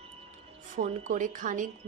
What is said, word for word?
phone করে খানিক